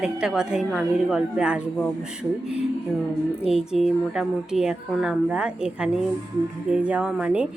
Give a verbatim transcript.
একটা কথাই মামির গল্পে আসবো অবশ্যই। এই যে মোটামুটি এখন আমরা এখানে ঢুকে যাওয়া মানে